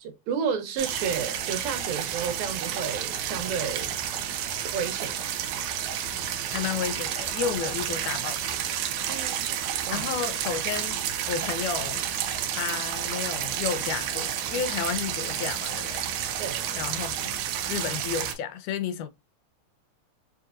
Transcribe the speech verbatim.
就如果是雪有下雪的时候，这样子会相对危险，还蛮危险的，因为我们有遇过大暴雨。嗯。然后首先我朋友他没有右驾过，因为台湾是左驾嘛，对不对？对。然后日本是右驾，所以你什么